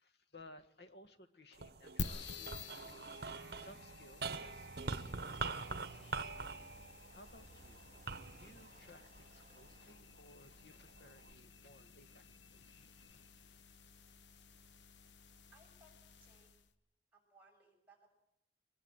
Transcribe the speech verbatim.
But I also appreciate natural beauty. Some skills stay naturally innate. How about you? Do you track things closely or do you prefer a more laid back approach? I tend to take a more laid back approach.